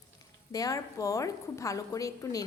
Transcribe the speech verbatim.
দেওয়ার পর খুব ভালো করে একটু নেড়ে